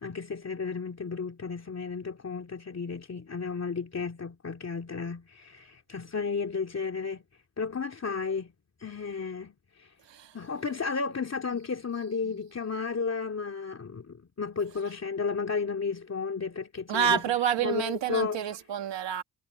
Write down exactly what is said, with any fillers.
anche se sarebbe veramente brutto, adesso me ne rendo conto, cioè dire sì, avevo mal di testa o qualche altra castroneria del genere, però come fai? Eh, ho pens- avevo pensato anche insomma di, di chiamarla, ma, ma poi conoscendola magari non mi risponde perché c'è Ah, adesso probabilmente non ti momento. risponderà.